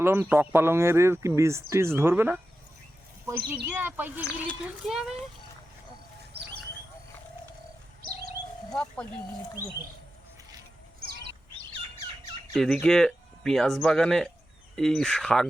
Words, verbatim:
পালং টক পালংয়ের কি বীজ টিজ ধরবে না? পয়সা গিয়া পয়সা গিলি তুলতে হবে, সব পয়সা গিলি তুলে। এদিকে পেঁয়াজ বাগানে এই শাক